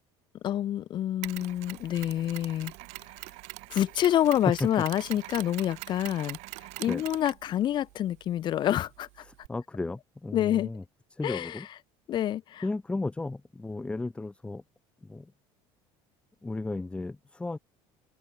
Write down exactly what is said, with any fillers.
너무 음 네. 구체적으로 말씀을 안 하시니까 너무 약간 네. 인문학 강의 같은 느낌이 들어요. 아 그래요? 네. 어 구체적으로? 네. 그냥 그런 거죠. 뭐 예를 들어서 뭐 우리가 인제 수학